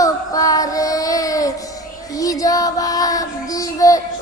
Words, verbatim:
পারে কি জবাব দিবে